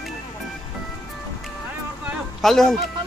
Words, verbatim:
Halo.